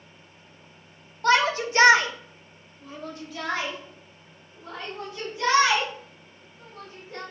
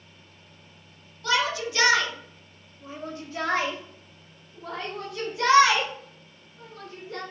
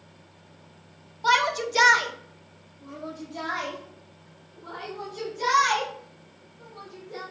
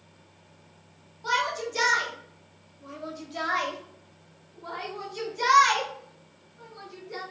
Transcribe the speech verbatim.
Why won't you die? Why won't you die? Why won't you die? Why won't you die?